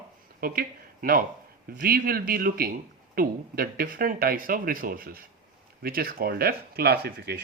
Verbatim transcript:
Okay, now we will be looking to the different types of resources, which is called as classification.